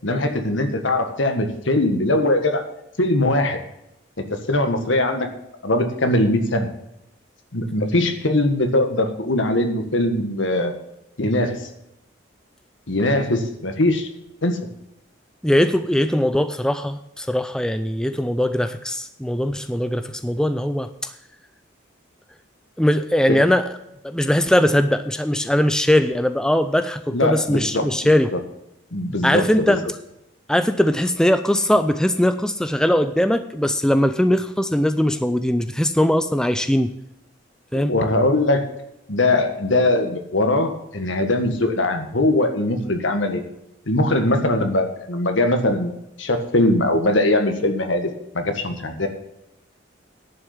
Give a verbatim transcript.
انما حته ان انت تعرف تعمل فيلم، لو يا جدع فيلم واحد، انت السينما المصريه عندك قربت تكمل مئة سنه، مفيش فيلم تقدر تقول عليه انه فيلم ينافس ينافس مفيش، انسى. يا ريته يا ريته موضوع بصراحه بصراحه يعني يا ريته موضوع جرافيكس، موضوع مش موضوع جرافيكس، موضوع ان هو مش يعني انا مش بحس، لا بصدق، مش مش انا مش شاري، انا اه بضحك وبتاع بس مش مش شاري. عارف انت عارف انت بتحس ان هي قصه بتحس ان هي قصه شغاله قدامك، بس لما الفيلم يخلص الناس دول مش موجودين، مش بتحس ان هم اصلا عايشين، فاهم؟ وهقول لك ده ده وراه انعدام الذوق العام. هو المخرج عمل ايه؟ المخرج مثلا لما لما جاء مثلا شاف فيلم او بدا يعمل فيلم هادف، ما جابش مشاهدات،